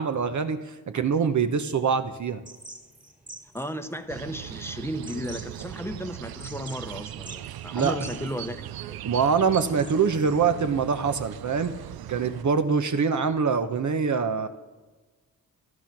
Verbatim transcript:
عملوا اغاني اكنهم بيدسوا بعض فيها. اه انا سمعت اغاني شيرين الجديده، لكن حسام حبيب ده ما سمعتلوش ولا مره اصلا. لا ما سمعت له اغاني. ما انا ما سمعتلوش غير وقت ما ده حصل، فاهم؟ كانت برضه شيرين عامله اغنيه